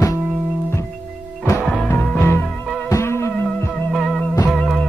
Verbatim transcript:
(no speech)